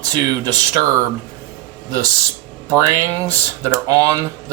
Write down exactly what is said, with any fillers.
to disturb the springs that are on